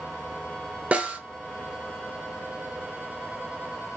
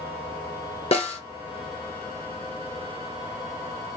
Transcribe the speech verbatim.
(no speech)